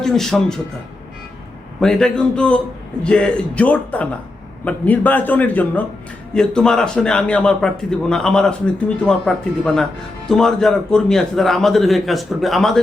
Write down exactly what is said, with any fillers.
সমঝোতা, মানে এটা কিন্তু যে জোর তা না, বাট নির্বাচনের জন্য যে তোমার আসনে আমি আমার প্রার্থী দিব না, আমার আসনে তুমি তোমার প্রার্থী দিবা না, তোমার যারা কর্মী আছে তারা আমাদের হয়ে কাজ করবে, আমাদের